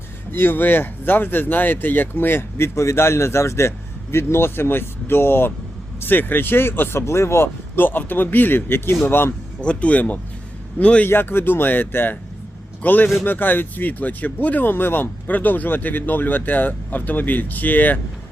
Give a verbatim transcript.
І ви завжди знаєте, як ми відповідально завжди відносимось до всіх речей, особливо до автомобілів, які ми вам готуємо. Ну і як ви думаєте, коли вимикають світло, чи будемо ми вам продовжувати відновлювати автомобіль, чи